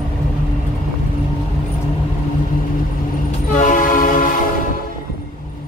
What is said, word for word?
(no speech)